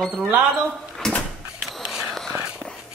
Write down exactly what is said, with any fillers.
Otro lado.